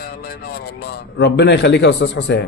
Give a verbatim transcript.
الله ينور والله. ربنا يخليك يا استاذ حسام.